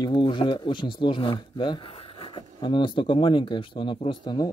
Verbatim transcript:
Его уже очень сложно, да? Оно настолько маленькое, что оно просто, ну,